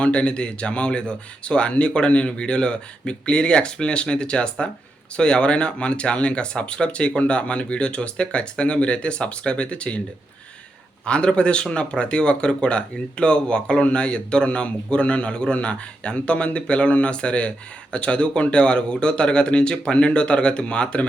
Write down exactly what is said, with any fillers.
Amount అనేది జమ అవ్వలేదో so అన్నీ కూడా నేను వీడియోలో మీకు క్లియర్గా ఎక్స్ప్లెనేషన్ అయితే చేస్తా. సో ఎవరైనా మన ఛానల్ ఇంకా సబ్స్క్రైబ్ చేయకుండా మన వీడియో చూస్తే ఖచ్చితంగా మీరైతే సబ్స్క్రైబ్ అయితే చేయండి. ఆంధ్రప్రదేశ్లో ఉన్న ప్రతి ఒక్కరు కూడా ఇంట్లో ఒకరున్నా ఇద్దరున్నా ముగ్గురున్నా నలుగురున్నా ఎంతమంది పిల్లలున్నా సరే చదువుకుంటే వారు ఒకటో తరగతి నుంచి పన్నెండో తరగతి మాత్రమే